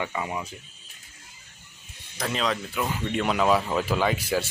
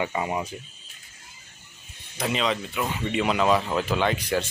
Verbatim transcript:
કામ આવશે. ધન્યવાદ મિત્રો. વિડીયોમાં નવા હોય તો લાઈક શેર